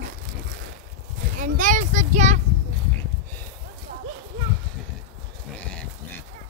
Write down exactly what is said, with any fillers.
And there's the Jasper.